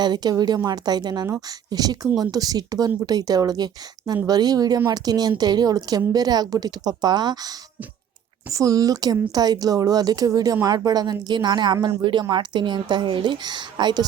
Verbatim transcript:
ಅದಕ್ಕೆ ವಿಡಿಯೋ ಮಾಡ್ತಾಯಿದ್ದೆ ನಾನು. ಯಶಿಕಂಗಂತೂ ಸಿಟ್ಟು ಬಂದ್ಬಿಟ್ಟೈತೆ ಅವಳಿಗೆ. ನಾನು ಬರೀ ವಿಡಿಯೋ ಮಾಡ್ತೀನಿ ಅಂತೇಳಿ ಅವಳು ಕೆಂಬೇರೆ ಆಗ್ಬಿಟ್ಟಿತ್ತು ಪಾಪ, ಫುಲ್ಲು ಕೆಮ್ತಾ ಇದ್ಲು ಅವಳು. ಅದಕ್ಕೆ ವೀಡಿಯೋ ಮಾಡಬೇಡ ನನಗೆ, ನಾನೇ ಆಮೇಲೆ ವೀಡಿಯೋ ಮಾಡ್ತೀನಿ ಅಂತ ಹೇಳಿ ಆಯಿತು